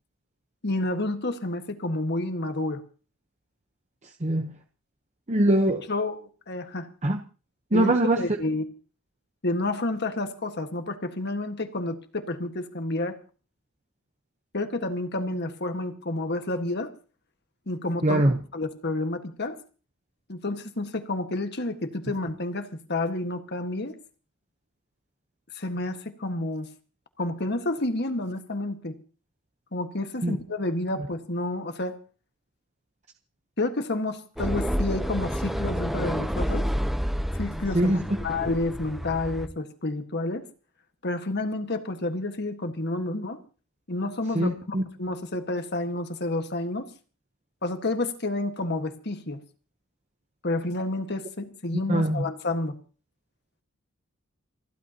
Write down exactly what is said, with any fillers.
Y en adultos se me hace como muy inmaduro. Sí. El Lo... hecho, eh, ajá, Ah, el no, vas, hecho vas. de, de no afrontar las cosas, ¿no? Porque finalmente cuando tú te permites cambiar, creo que también cambian la forma en cómo ves la vida, en cómo tomas Claro, las problemáticas. Entonces, no sé, como que el hecho de que tú te mantengas estable y no cambies, se me hace como, como que no estás viviendo, honestamente. Como que ese mm, sentido de vida, pues no, o sea, creo que somos, tal vez sí hay como ciclos dentro de nosotros, ciclos sí, sí, emocionales, mentales o espirituales, pero finalmente pues la vida sigue continuando, ¿no? Y no somos lo sí, mismo que fuimos hace tres años, hace dos años, o sea, tal vez queden como vestigios, pero finalmente se- seguimos ah, avanzando.